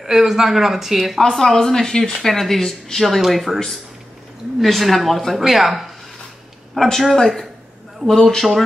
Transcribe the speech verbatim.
It was not good on the teeth. Also, I wasn't a huge fan of these jelly wafers. They didn't have a lot of flavor. Yeah. But I'm sure like little children